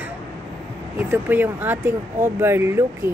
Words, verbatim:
Ito po yung ating overlooking.